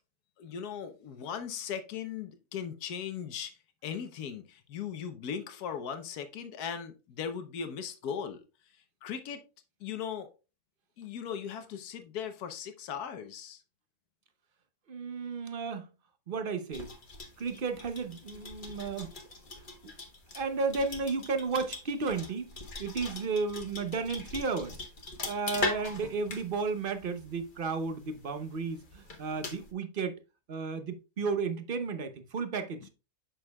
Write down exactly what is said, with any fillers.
You know, one second can change anything. You you blink for one second and there would be a missed goal. Cricket, you know, you know you have to sit there for six hours. Mm, uh, what I say? Cricket has a mm, uh, and uh, then uh, you can watch T twenty. It is um, done in three hours. Uh, and every ball matters, the crowd, the boundaries, uh, the wicket, uh, the pure entertainment, I think, full package.